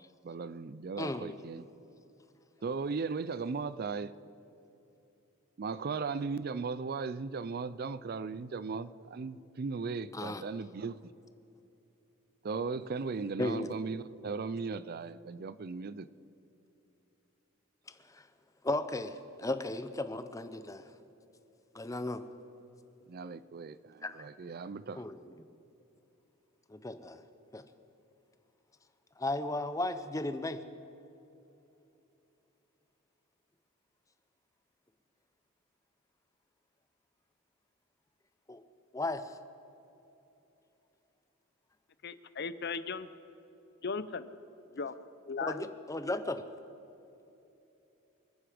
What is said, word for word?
balalun jala ko chen so yen we cha mo tai ma ko ran di cha mo wa sin cha mo democrat rin cha mo an ping away ko an busy so can we ngano ko mi ta ro mi tai ba joping music okay okay cha mo kan di da kanango nya le ko e ta ke ya mto pe da pe ai wa wa jerin bay wa okay ai ka John Johnson John oh Johnson